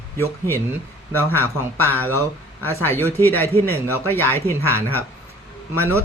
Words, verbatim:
ยกหินเราหาของป่าเราอาศัยอยู่ที่ใดที่หนึ่งเราก็ย้ายถิ่นฐานนะครับมนุษย์